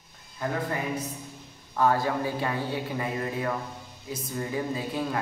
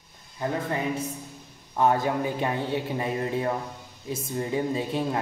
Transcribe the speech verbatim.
Hello friends, आज हम लेके आए एक नई वीडियो। इस वीडियो में देखेंगे